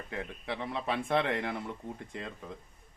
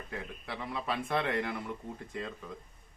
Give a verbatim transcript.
കറക്റ്റായിട്ട്. കാരണം നമ്മൾ ആ പഞ്ചസാര അതിനാണ് നമ്മൾ കൂട്ടി ചേർത്തത്.